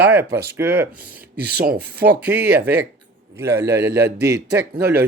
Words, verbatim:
parce qu'ils sont fuckés avec le, le, le, des technologies.